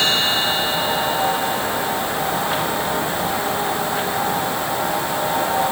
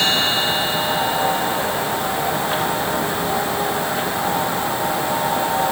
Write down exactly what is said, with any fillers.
(no speech)